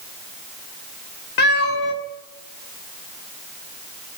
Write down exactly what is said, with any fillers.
(no speech)